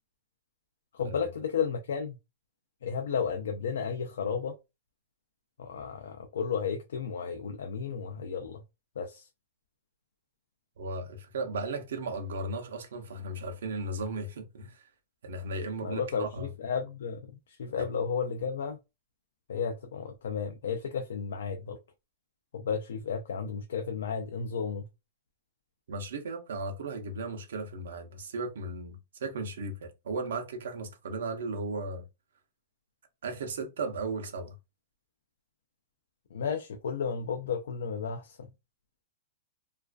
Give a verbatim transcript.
خد بالك كده كده المكان، ايهاب لو جاب لنا اي خرابه آه، كله هيكتم وهيقول امين وهيلا بس. هو الفكرة بقالنا كتير ما أجرناش أصلا، فاحنا مش عارفين النظام ايه. يعني احنا يا إما خلي بالك لو بنطلع. شريف اب، شريف اب لو هو اللي جابها فهي هتبقى تمام. هي الفكره في الميعاد برضه. خد بالك شريف اب كان عنده مشكله في الميعاد انظامه. مع شريف يعني كان على طول هيجيب لنا مشكلة في الميعاد، بس سيبك من سيبك من شريف. يعني هو الميعاد كده كده احنا استقرينا عليه، اللي هو آخر ستة بأول سبعة. ماشي، كل ما نبدل كل ما يبقى احسن.